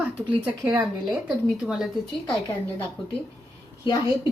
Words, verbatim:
भातुकलीचा खेळ आणलेला आहे, तर मी तुम्हाला त्याची काय काय आणले दाखवते. ही आहे